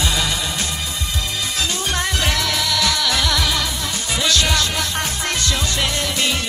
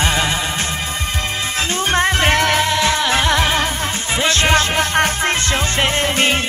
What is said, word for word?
(no speech)